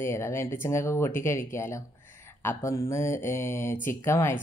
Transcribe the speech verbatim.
ഏതാ വേണ്ടിച്ചെങ്കിൽ കൂട്ടി കഴിക്കാമല്ലോ. അപ്പം ഒന്ന് ചിക്കൻ വാങ്ങിച്ചു